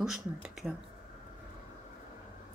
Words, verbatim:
воздушную петлю